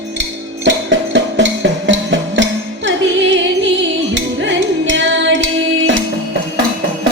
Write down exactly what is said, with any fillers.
(no speech)